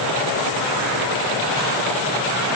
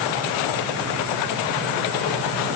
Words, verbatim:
(no speech)